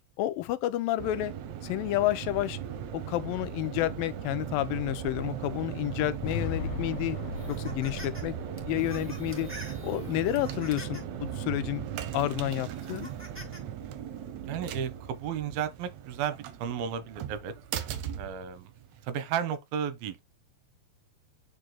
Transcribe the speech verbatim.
O ufak adımlar, böyle, senin yavaş yavaş o kabuğunu inceltme, kendi tabirinle söylüyorum, o kabuğunu inceltmeye yönelik miydi yoksa genişletmeye yönelik miydi? O neleri hatırlıyorsun bu sürecin ardından yaptığın? Yani, eee, kabuğu inceltmek güzel bir tanım olabilir, evet. Emm, tabii her noktada değil.